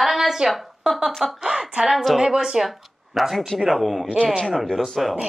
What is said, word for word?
자랑하시오. 자랑 좀 해보시오. 나생티비라고 유튜브 예. 채널 열었어요. 네.